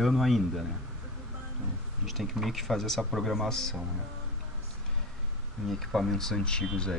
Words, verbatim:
ano ainda, né? Então, a gente tem que meio que fazer essa programação, né? Em equipamentos antigos aí.